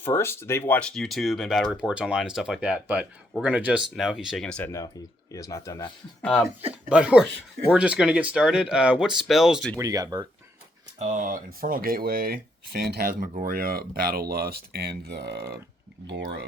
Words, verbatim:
first. They've watched YouTube and battle reports online and stuff like that. But we're going to just, no, he's shaking his head. No, he, he has not done that. Um, but we're we're just going to get started. Uh, what spells did, what do you got, Bert? Uh, Infernal Gateway, Phantasmagoria, Battle Lust, and the Lore of